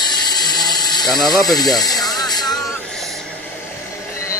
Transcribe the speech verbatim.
Καναδά, παιδιά.